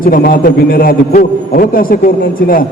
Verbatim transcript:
ಮಾತು ಭಿನ್ನರಾದಕ್ಕೂ ಅವಕಾಶ ಕೋರ್ನಂಚಿನ